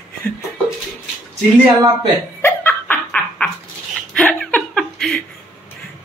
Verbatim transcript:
chilli अल्लाह पे